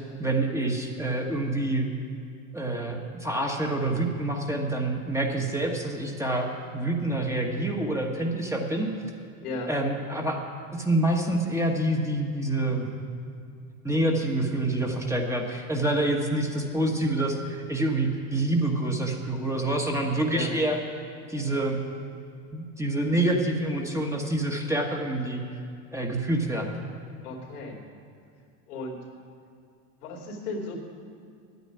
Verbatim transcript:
wenn ich, äh, irgendwie, äh, verarscht werde oder wütend gemacht werde, dann merke ich selbst, dass ich da wütender reagiere oder empfindlicher bin. Ja. Ähm, aber es sind meistens eher die die diese negativen Gefühle, die da verstärkt werden. Es ist leider jetzt nicht das Positive, dass ich irgendwie Liebe größer spüre oder so was, sondern wirklich Ja. eher diese diese negativen Emotionen, dass diese stärker irgendwie, äh, gefühlt werden. Okay. Und was ist denn so